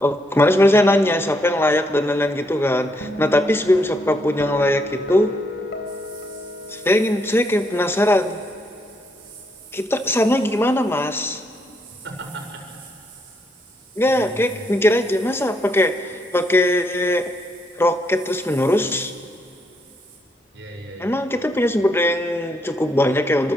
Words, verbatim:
Oh, kemarin sebenarnya saya nanya siapa yang layak dan lain-lain gitu kan. Nah tapi sebelum siapapun yang layak itu, saya ingin, saya kayak penasaran. Kita kesana gimana mas? Nggak, kayak mikir aja masa pakai pakai roket terus menerus. Iya, iya, iya. Emang kita punya sumber daya yang cukup banyak ya untuk